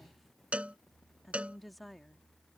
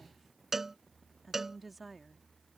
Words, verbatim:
A thing desire